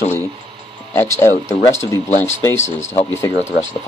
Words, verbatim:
actually X out the rest of the blank spaces to help you figure out the rest of the